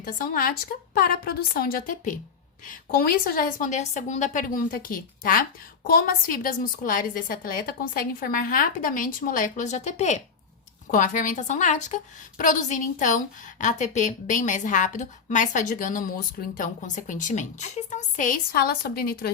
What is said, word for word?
fermentação lática para a produção de A T P. Com isso, eu já respondi a segunda pergunta aqui, tá? Como as fibras musculares desse atleta conseguem formar rapidamente moléculas de A T P? Com a fermentação lática, produzindo, então, A T P bem mais rápido, mas fadigando o músculo, então, consequentemente. A questão seis fala sobre nitrogênio